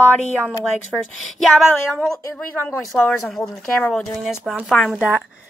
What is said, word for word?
body on the legs first. Yeah, by the way, I'm hold the reason I'm going slower is I'm holding the camera while doing this, but I'm fine with that.